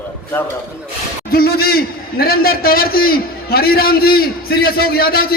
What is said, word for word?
जुल्लू जी, Narendra Tanwar ji, Hariram जी, Shri Ashok Yadav ji.